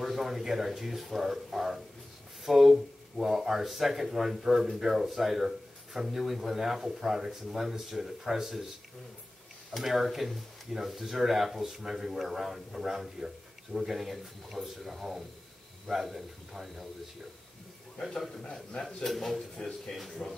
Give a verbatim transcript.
We're going to get our juice for our, our faux, well, our second run bourbon barrel cider from New England Apple Products in Leominster that presses American, you know, dessert apples from everywhere around around here. So we're getting it from closer to home rather than from Pine Hill this year. I talked to Matt. Matt said most of his came from